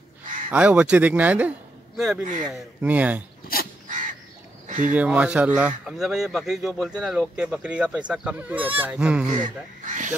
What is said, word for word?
आए हो बच्चे देखने आए थे? नहीं अभी नहीं आए। नहीं आए, ठीक है माशाल्लाह। हमजा भाई ये बकरी जो बोलते हैं ना लोग के, बकरी का पैसा कम क्यों रहता है, कम क्यों रहता है?